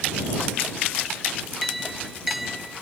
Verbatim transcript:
(no speech)